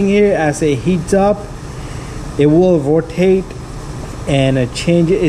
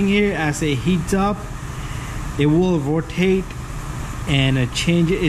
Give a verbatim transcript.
here. As it heats up, it will rotate and change it.